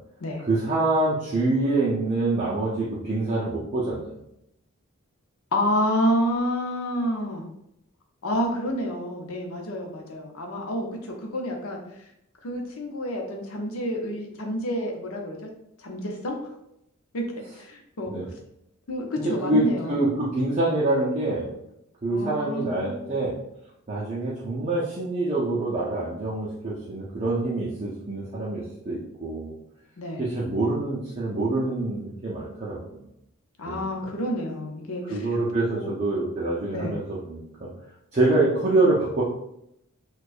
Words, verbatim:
네. 그 사람 주위에 있는 나머지 그 빙산을 못 보잖아요. 아. 아 그러네요. 네 맞아요, 맞아요. 아마 어 그쵸. 그거는 약간 그 친구의 어떤 잠재의 잠재 뭐라 그러죠? 잠재성? 이렇게 뭐 네. 그 근데 그쵸. 그게 맞네요. 그 그 빙산이라는 게 그 사람이 아. 나한테 나중에 정말 심리적으로 나를 안정을 시킬 수 있는 그런 힘이 있을 수 있는 사람일 수도 있고 이게 네. 잘 모르는 잘 모르는 게 많더라고요. 아 그러니까 그러네요. 이게 그거를 그래서 뭐 저도 이렇게 나중에 네. 하면서 보니까 제가 커리어를 바꿨